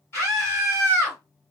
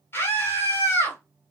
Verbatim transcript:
(no speech)